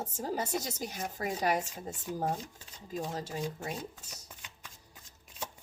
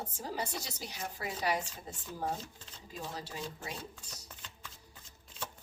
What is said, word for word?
Let's see what messages we have for you guys for this month. Hope you all are doing great.